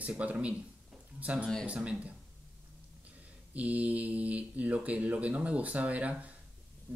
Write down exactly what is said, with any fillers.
ese cuatro mini, Samsung ah, justamente. Y lo que, lo que no me gustaba era